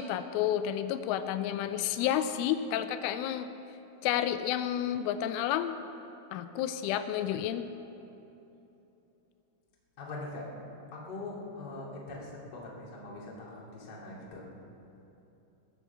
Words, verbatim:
tato, dan itu buatannya manusia sih. Kalau kakak emang cari yang buatan alam, aku siap nunjukin. Apa nih kak? Aku uh, interested banget nih sama wisata alam di sana gitu.